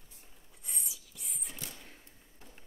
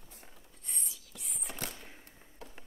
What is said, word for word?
six,